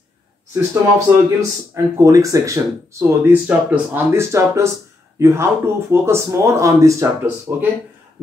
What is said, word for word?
System of circles and conic section. So these chapters, on these chapters, you have to focus more on these chapters. Okay.